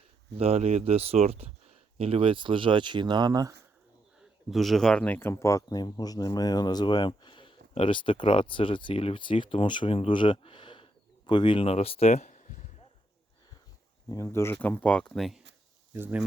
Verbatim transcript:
Далі йде сорт олівець лежачий Нана. Дуже гарний, компактний. Можна, ми його називаємо аристократ серед цих олівців, тому що він дуже повільно росте. Він дуже компактний. І з ним